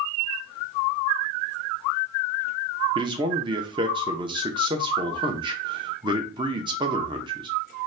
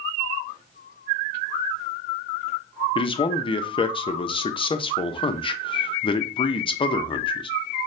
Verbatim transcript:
It is one of the effects of a successful hunch that it breeds other hunches.